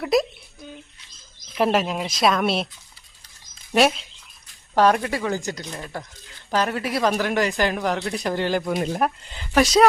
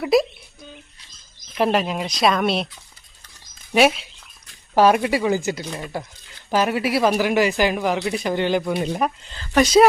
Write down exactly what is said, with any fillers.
കുട്ടി കണ്ടോ ഞങ്ങളുടെ ശ്യാമിയെ? ദേ പാറുക്കുട്ടി കുളിച്ചിട്ടില്ല കേട്ടോ. പാറുക്കുട്ടിക്ക് പന്ത്രണ്ട് വയസ്സായതുകൊണ്ട് പാറുക്കുട്ടി ശബരിമല പോകുന്നില്ല. പക്ഷേ